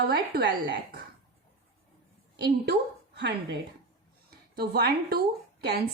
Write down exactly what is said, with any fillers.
हुआ twelve lakh into hundred, तो one two cancel